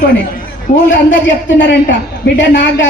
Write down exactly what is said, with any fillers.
ఊళ్ళు అందరు చెప్తున్నారంట, బిడ్డ నాకు